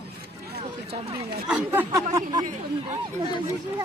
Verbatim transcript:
चाबी